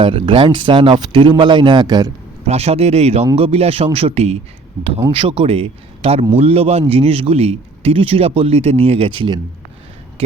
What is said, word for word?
Grandson of Tirumalai নায়াকার প্রাসাদের এই রঙ্গবিলাস অংশটি ধ্বংস করে তার মূল্যবান জিনিসগুলি তিরুচিরাপল্লীতে নিয়ে গেছিলেন।